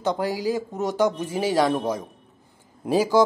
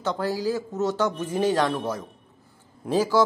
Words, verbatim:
तपाईले कुरो त बुझिनै जानुभयो। नेकपा